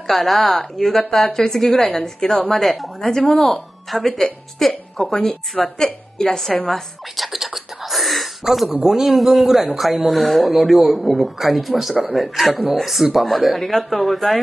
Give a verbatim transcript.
から夕方ちょい過ぎぐらいなんですけど、まで同じものを食べてきて、ここに座っていらっしゃいます。めちゃくちゃ食ってます。家族ごにんぶんぐらいの買い物の量を僕買いに来ましたからね。近くのスーパーまで。ありがとうございます。